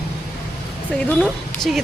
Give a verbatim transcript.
So, I don't know.